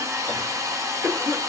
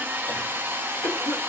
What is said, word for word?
(no speech)